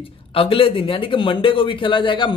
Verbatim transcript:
अगले दिन यानी कि मंडे को भी खेला जाएगा।